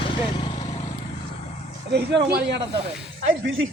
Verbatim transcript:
Okay. Ini hijau nomor yang ada tapi. I believe.